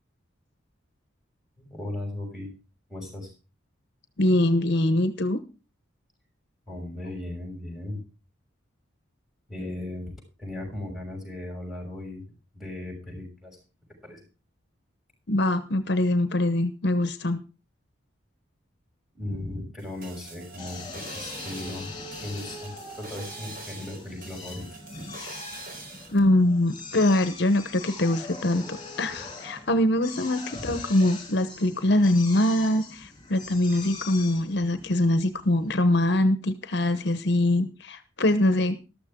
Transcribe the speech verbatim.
Hola Sofi, ¿cómo estás? Bien, bien, ¿y tú? Hombre, bien, bien. Eh, tenía como ganas de hablar hoy de películas, ¿qué te parece? Va, me parece, me parece, me gusta. Mm, pero no sé, como de qué estilo te gusta. ¿Cuál es como tu género de película favorito? Mm, pero a ver, yo no creo que te guste tanto. A mí me gusta más que todo como las películas animadas, pero también así como las que son así como románticas y así, pues no sé,